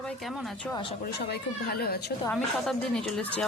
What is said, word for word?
সবাই কেমন আছো? আশা করি সবাই খুব ভালো আছো। তো আমি শতাব্দী নিয়ে চলে এসেছি